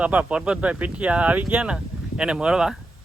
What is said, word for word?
આપણા પરબતભાઈ પીઠિયા આવી ગયા ને એને મળવા,